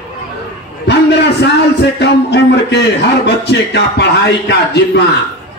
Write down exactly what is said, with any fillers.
पंद्रह साल से कम उम्र के हर बच्चे का पढ़ाई का जिम्मा